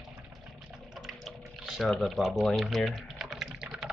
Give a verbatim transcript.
Show the bubbling here.